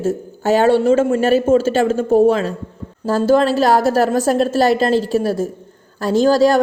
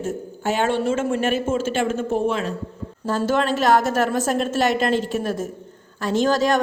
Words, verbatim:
ഇത് അയാൾ ഒന്നുകൂടെ മുന്നറിയിപ്പ് കൊടുത്തിട്ട് അവിടുന്ന് പോവുകയാണ്. നന്ദു ആണെങ്കിൽ ആകെ ധർമ്മസങ്കടത്തിലായിട്ടാണ് ഇരിക്കുന്നത്. അനിയും അതേ